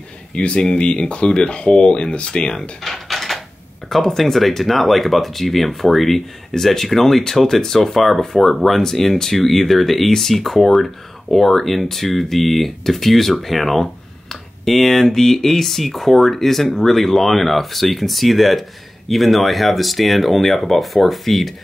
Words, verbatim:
using the included hole in the stand. A couple things that I did not like about the G V M four eighty is that you can only tilt it so far before it runs into either the A C cord or into the diffuser panel. And the A C cord isn't really long enough, so you can see that even though I have the stand only up about four feet,